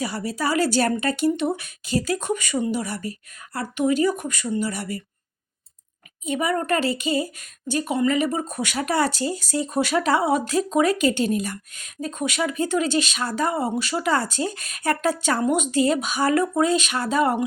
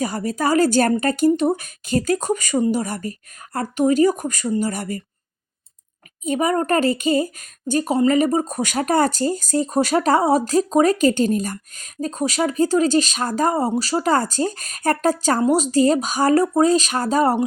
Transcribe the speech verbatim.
রাখতে হবে, তাহলে জ্যামটা কিন্তু খেতে খুব সুন্দর হবে আর তৈরিও খুব সুন্দর হবে। এবার ওটা রেখে যে কমলালেবুর খোসাটা আছে সেই খোসাটা অর্ধেক করে কেটে নিলাম। খোসার ভিতরে যে সাদা অংশটা আছে একটা চামচ দিয়ে ভালো করে সাদা অংশ